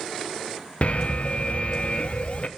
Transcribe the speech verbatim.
(no speech)